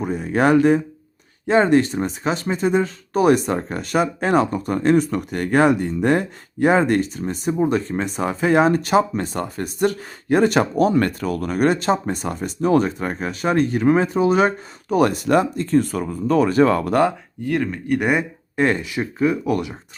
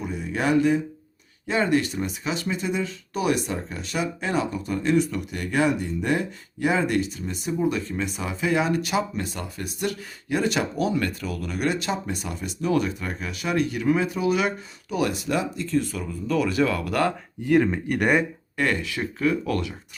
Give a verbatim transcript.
buraya geldi. Yer değiştirmesi kaç metredir? Dolayısıyla arkadaşlar en alt noktadan en üst noktaya geldiğinde yer değiştirmesi buradaki mesafe yani çap mesafesidir. Yarıçap on metre olduğuna göre çap mesafesi ne olacaktır arkadaşlar? yirmi metre olacak. Dolayısıyla ikinci sorumuzun doğru cevabı da yirmi ile E şıkkı olacaktır.